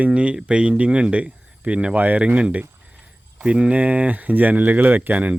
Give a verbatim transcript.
ഇനി പെയിൻറ്റിങ് ഉണ്ട്, പിന്നെ വയറിങ് ഉണ്ട്, പിന്നെ ജനലുകൾ വെക്കാനുണ്ട്.